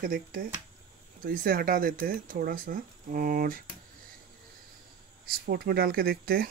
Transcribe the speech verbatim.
देखते हैं। तो इसे हटा देते हैं थोड़ा सा और स्पोर्ट में डाल के देखते हैं